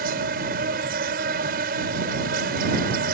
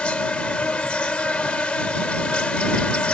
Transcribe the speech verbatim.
(no speech)